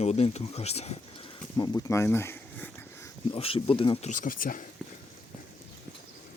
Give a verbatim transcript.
Один там, кажеться, мабуть, най-най довший будинок Трускавця.